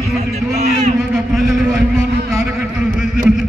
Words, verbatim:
ప్రజలు అభిమానులు కార్యకర్తలు